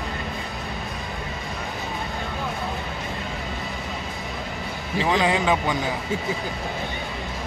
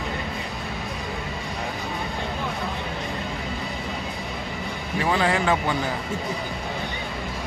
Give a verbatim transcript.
You want to end up on that.